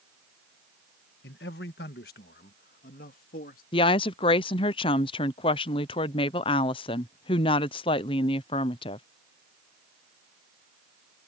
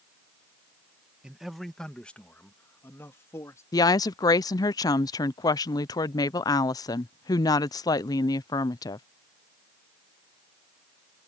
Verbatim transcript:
In every thunderstorm, enough force. The eyes of Grace and her chums turned questioningly toward Mabel Allison, who nodded slightly in the affirmative.